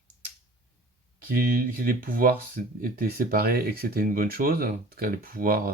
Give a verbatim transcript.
Qu'il que les pouvoirs s étaient séparés et que c'était une bonne chose. En tout cas, les pouvoirs,